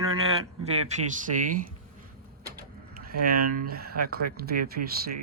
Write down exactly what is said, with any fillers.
internet via P C, and I click via P C.